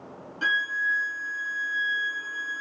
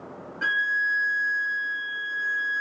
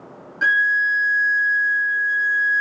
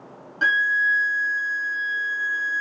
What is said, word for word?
(no speech)